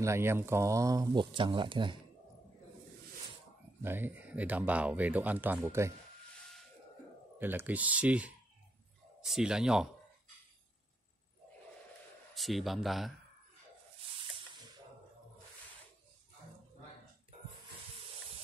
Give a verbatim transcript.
là anh em có buộc chằng lại thế này. Đấy, để đảm bảo về độ an toàn của cây. Đây là cây si, si lá nhỏ, si bám đá.